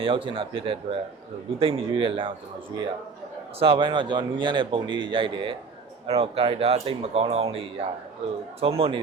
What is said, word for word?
ရောက်ချင်တာဖြစ်တဲ့အတွက်လူသိမ့်မရွေးတဲ့လမ်းကိုကျွန်တော်ရွေးရအစပိုင်းတော့ကျွန်တော်နူးညံ့တဲ့ပုံလေးရိုက်တယ်အဲ့တော့ character သိမ့်မကောင်းလောင်းလေးရတယ်ဟိုချုံးမွန်နေ